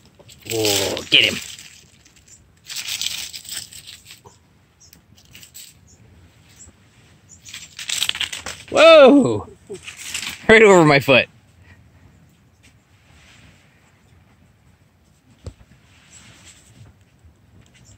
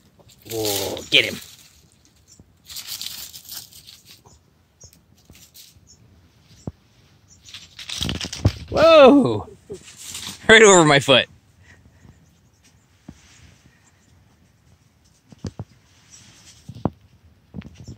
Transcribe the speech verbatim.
Oh, get him. Whoa! Right over my foot.